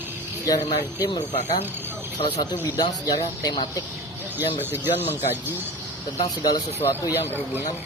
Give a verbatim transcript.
Sejarah maritim merupakan salah satu bidang sejarah tematik yang bertujuan mengkaji tentang segala sesuatu yang berhubungan